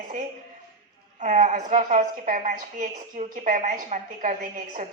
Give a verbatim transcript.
ऐसे असगर खौस की पैमाइश, P x Q की पैमाइश मनफी कर देंगे एक सौ